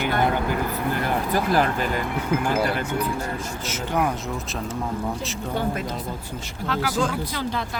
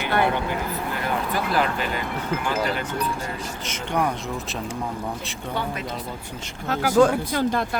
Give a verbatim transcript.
Հարաբերությունները արդյոք լարվել են նման տեղեկությունների շուրջ։ Չկա, ժողովուրդ չա, նման բան չկա, լարվածություն չկա։ Հակակոռուպցիոն դատարկ